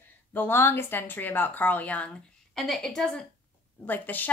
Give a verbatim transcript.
the longest entry about Carl Jung. And it doesn't, like the